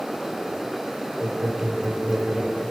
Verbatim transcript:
(no speech)